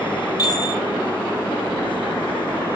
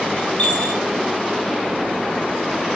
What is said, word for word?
(no speech)